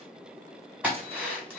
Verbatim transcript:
(no speech)